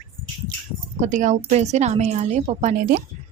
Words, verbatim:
కొద్దిగా ఉప్పు వేసి రామేయాలి పప్పు అనేది.